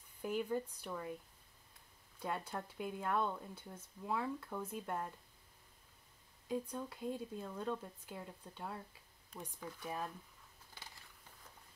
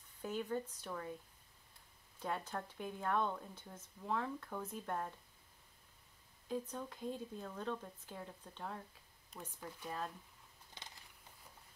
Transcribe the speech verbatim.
favorite story. Dad tucked Baby Owl into his warm, cozy bed. "It's okay to be a little bit scared of the dark," whispered Dad.